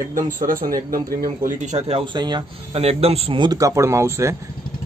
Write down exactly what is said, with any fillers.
एकदम सरस और एकदम प्रीमियम क्वॉलिटी साथे आवशे अहींया अने एकदम स्मूथ कापड़मां आवशे।